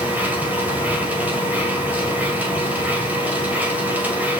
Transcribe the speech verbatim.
(no speech)